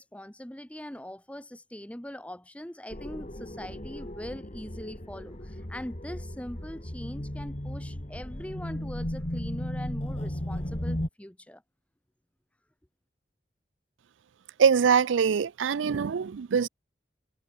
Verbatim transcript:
responsibility and offer sustainable options, I think society will easily follow. And this simple change can push everyone towards a cleaner and more responsible future. Exactly. And you know,